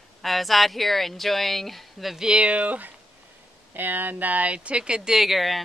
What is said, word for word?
I was out here enjoying the view, and I took a digger and